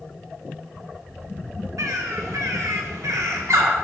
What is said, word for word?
(no speech)